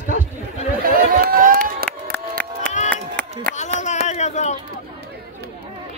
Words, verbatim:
ভালো লাগা গেছে।